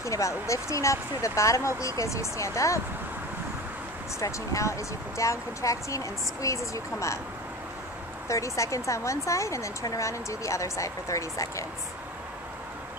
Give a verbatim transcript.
Thinking about lifting up through the bottom oblique as you stand up, stretching out as you come down, contracting, and squeeze as you come up. thirty seconds on one side, and then turn around and do the other side for thirty seconds.